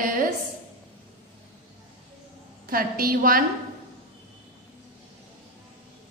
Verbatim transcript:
is thirty-one,